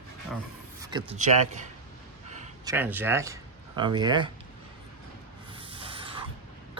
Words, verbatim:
Oh, get the jack, trans jack over here.